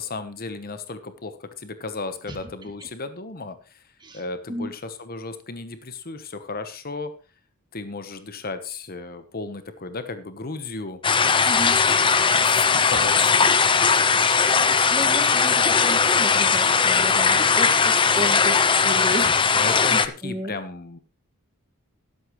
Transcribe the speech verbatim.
на самом деле не настолько плохо, как тебе казалось, когда ты был у себя дома. Э, ты Мгм. больше особо жестко не депрессуешь, все хорошо. Ты можешь дышать, э, полной такой, да, как бы грудью. Мгм. Ну вот вы такие тоже говорите, наверное, отпуск, отдых или Ну, это такие отдохни. прям